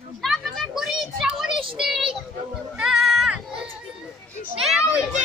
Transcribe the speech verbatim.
Nawet jak ulica, uliczny!